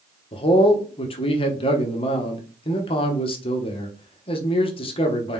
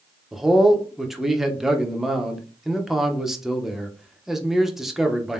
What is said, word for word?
The hole which we had dug in the mound in the pond was still there, as Meares discovered by